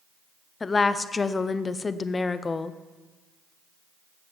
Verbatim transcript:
At last Dressalinda said to Marigold,